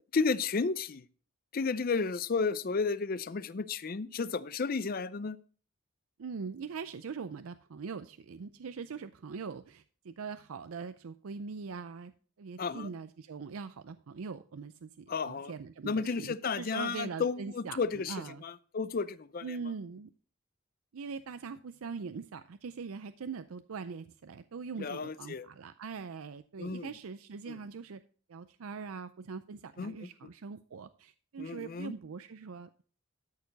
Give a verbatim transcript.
这个群体，这个这个所所谓的这个什么什么群是怎么设立起来的呢？嗯，一开始就是我们的朋友群，其实就是朋友几个好的就闺蜜呀，特别近啊。的这种要好的朋友，我们自己组哦，建的这么那么这个是个群，大就是说为了家都分享做这个事情啊。吗？都做这种锻炼吗？嗯，因为大家互相影响啊，这些人还真的都锻炼起来，都用这个了解。方法了。哎，对，一开嗯，始实际上嗯。就是聊天儿啊，互相分享一下日常嗯嗯嗯。生活，并是并嗯哼。不是说